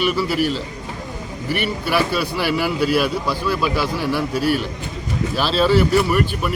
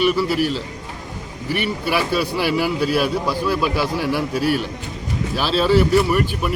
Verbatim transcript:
தெரியல கிரீன் கிராக்கர்ஸ்னால் என்னன்னு தெரியாது, பசுமை பட்டாசுன்னா என்னன்னு தெரியல. யார் யாரும் எப்படியோ முயற்சி பண்ணி